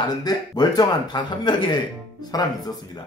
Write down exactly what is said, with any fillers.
아는데 멀쩡한 단 한 명의 사람이 있었습니다.